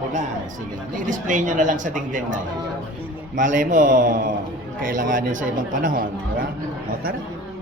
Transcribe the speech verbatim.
Na, sige. I-display nyo na lang sa dingding na yun. Malay mo, kailangan din sa ibang panahon. Diba? O, tara.